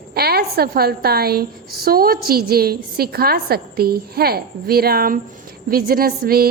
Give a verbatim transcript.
असफलताएं सौ चीज़ें सिखा सकती है। विराम बिजनेस में